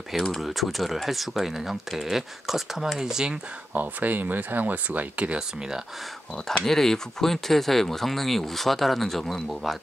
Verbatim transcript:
배우를 조절을 할 수가 있는 형태의 커스터마이징 어, 프레임을 사용할 수가 있게 되었습니다. 어, 다니엘 에이프 포인트에서의 뭐 성능이 우수하다라는 점은 뭐